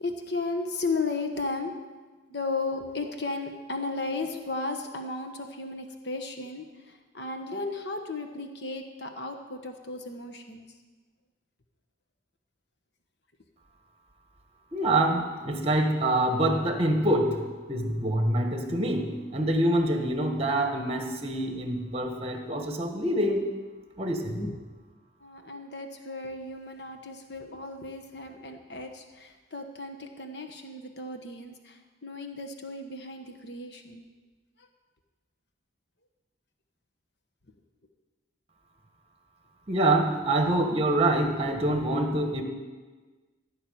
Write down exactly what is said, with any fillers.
It can simulate them, though it can analyze vast amounts of human expression and learn how to replicate the output of those emotions. Yeah, it's like, uh, but the input is what matters to me. And the human journey, you know, that messy, imperfect process of living. What do you say? Uh, and that's where human artists will always have an edge, the authentic connection with the audience, knowing the story behind the creation. Yeah, I hope you're right. I don't want to